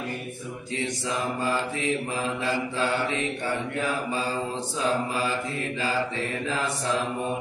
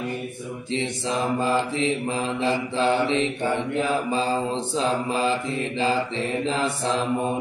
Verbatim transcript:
จิตสมาธิมานันตาริกัญญามาหุสมาธินาเตนะสมุ